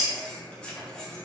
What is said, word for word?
(no speech)